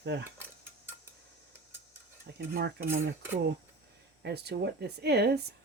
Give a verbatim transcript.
the, I can mark them when they're cool as to what this is.